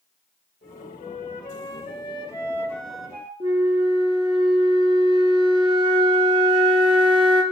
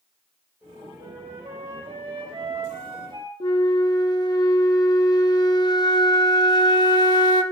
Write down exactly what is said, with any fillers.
(no speech)